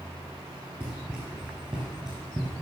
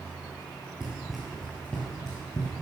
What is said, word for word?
(no speech)